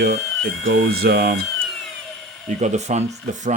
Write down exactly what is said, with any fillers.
It goes, um, you got the front, the front.